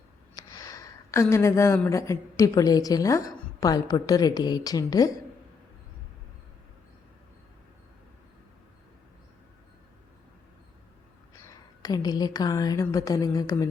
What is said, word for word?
അങ്ങനെ ഇതാ നമ്മുടെ അടിപൊളിയായിട്ടുള്ള പാൽപ്പൊട്ട് റെഡി ആയിട്ടുണ്ട്. കണ്ടില്ലേ, കാണുമ്പോൾ തന്നെ നിങ്ങൾക്ക്